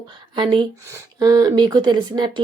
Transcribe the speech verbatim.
అని మీకు తెలిసినట్లు